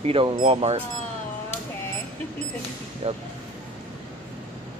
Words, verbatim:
Speedo in Walmart. Oh, okay. Yep.